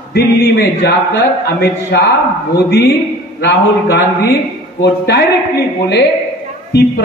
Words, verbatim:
दिल्ली में जाकर अमित शाह, मोदी, राहुल गांधी को डायरेक्टली बोले